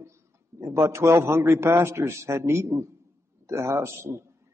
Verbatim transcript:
about twelve hungry pastors hadn't eaten at the house. And